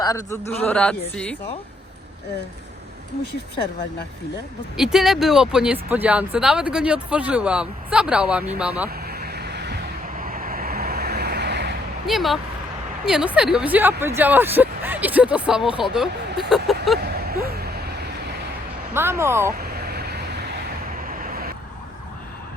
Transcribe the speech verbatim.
Bardzo dużo ale racji. Wiesz co? Y musisz przerwać na chwilę. Bo... I tyle było po niespodziance. Nawet go nie otworzyłam. Zabrała mi mama. Nie ma. Nie no serio, wzięła, powiedziała, że idzie do samochodu. Mamo!